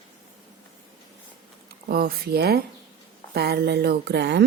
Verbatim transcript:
of a parallelogram